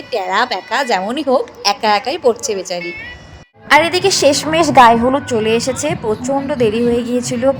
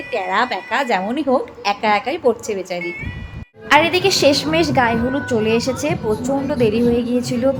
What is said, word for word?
টেরা ব্যাকা যেমনই হোক একা একাই পড়ছে বেচারি। আর এদিকে শেষমেশ গায়ে হলুদ চলে এসেছে, প্রচণ্ড দেরি হয়ে গিয়েছিল,